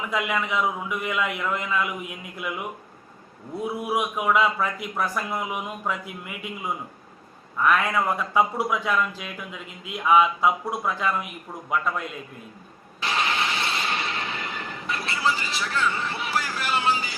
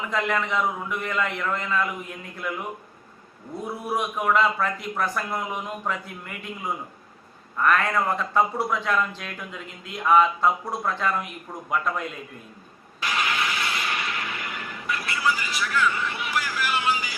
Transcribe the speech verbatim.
పవన్ కళ్యాణ్ గారు రెండు వేల ఇరవై నాలుగు ఎన్నికలలో ఊరూరు కూడా ప్రతి ప్రసంగంలోనూ ప్రతి మీటింగ్లోనూ ఆయన ఒక తప్పుడు ప్రచారం చేయటం జరిగింది. ఆ తప్పుడు ప్రచారం ఇప్పుడు బట్టబయలైపోయింది. ముఖ్యమంత్రి జగన్ ముప్పై వేల మంది